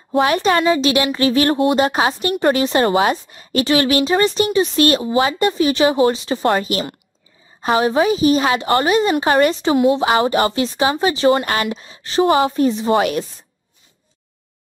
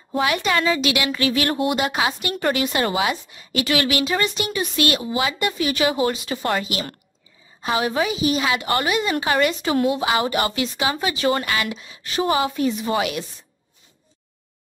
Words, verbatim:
While Tanner didn't reveal who the casting producer was, it will be interesting to see what the future holds for him. However, he had always encouraged to move out of his comfort zone and show off his voice.